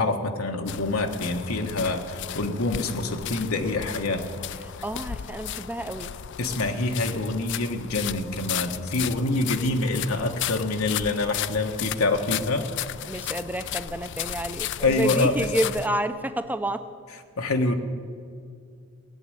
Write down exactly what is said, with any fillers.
بعرف مثلا البومات اللي يعني في لها البوم اسمه ستين دقيقة حياة. اه عارفه، انا بحبها قوي. اسمعي، هي هاي أغنية بتجنن. كمان في أغنية قديمة إلها أكثر من اللي أنا بحلم فيه، بتعرفيها؟ مش قادرة أخبي أنا تاني عليك. أيوة بديهي جدا، عارفاها طبعا. حلو.